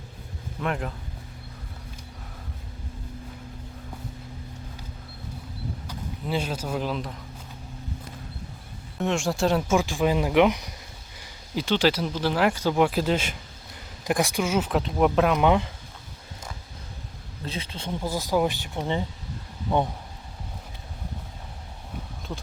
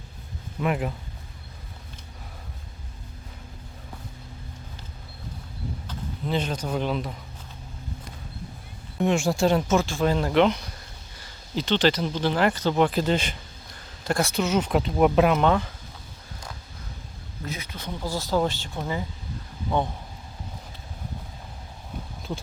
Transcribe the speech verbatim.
Mega. Nieźle to wygląda. Idziemy już na teren portu wojennego. I tutaj ten budynek to była kiedyś taka stróżówka, tu była brama. Gdzieś tu są pozostałości po niej. O.